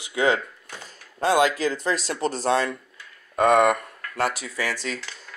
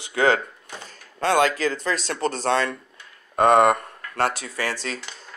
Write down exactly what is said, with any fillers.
Looks good. I like it. It's very simple design. Uh, not too fancy.